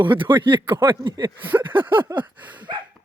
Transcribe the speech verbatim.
Худої коні.